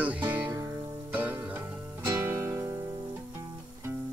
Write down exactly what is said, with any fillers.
here alone.